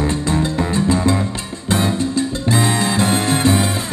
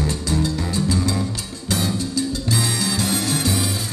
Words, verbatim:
(no speech)